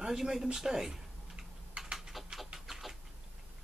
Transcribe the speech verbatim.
How do you make them stay?